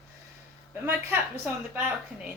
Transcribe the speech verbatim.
But my cat was on the balcony